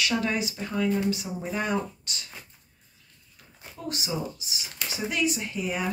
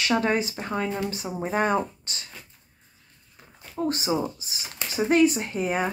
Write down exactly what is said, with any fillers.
shadows behind them, some without, all sorts. So these are here.